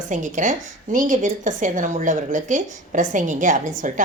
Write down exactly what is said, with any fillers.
பிரசங்கிக்கிறேன், நீங்கள் விருத்த சேதனம் உள்ளவர்களுக்கு பிரசங்கிங்க அப்படின்னு சொல்லிட்டு